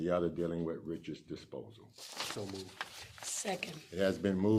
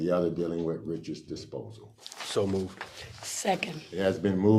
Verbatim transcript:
the other dealing with Richard's disposal. So moved. Second. It has been moved.